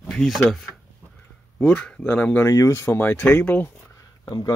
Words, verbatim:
piece of wood that I'm going to use for my table. I'm going